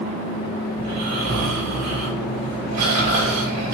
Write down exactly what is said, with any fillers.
(no speech)